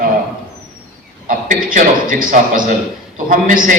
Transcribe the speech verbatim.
a picture of jigsaw puzzle. तो हम में से